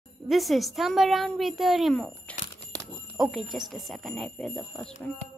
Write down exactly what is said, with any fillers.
This is thumb around with the remote. Okay, just a second, I press the first one.